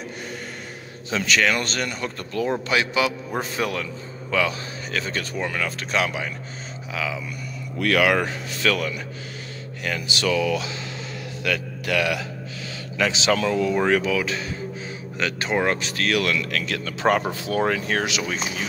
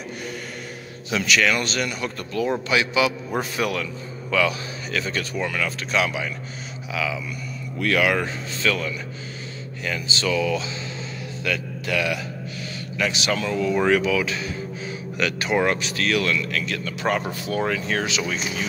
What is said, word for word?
some channels in, hook the blower pipe up. We're filling, well, if it gets warm enough to combine, um, we are filling. And so that uh, next summer we'll worry about that tore up steel and, and getting the proper floor in here so we can